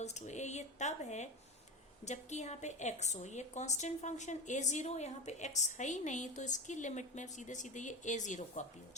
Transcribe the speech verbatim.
to ए ये तब है जबकि यहाँ पे x हो, ये कांस्टेंट फंक्शन ए जीरो, यहाँ पे x है ही नहीं, तो इसकी लिमिट में सीधे सीधे ये ए जीरो कॉपी हो